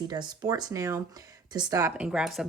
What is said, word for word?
he does sports now, to stop and grab something